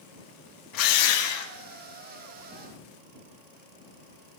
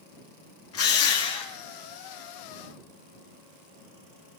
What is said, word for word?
(no speech)